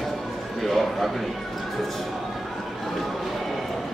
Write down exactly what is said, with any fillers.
그래요, 라면이. 그렇지.